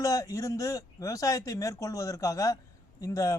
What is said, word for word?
இருந்து விவசாயத்தை மேற்கொள்வதற்காக இந்த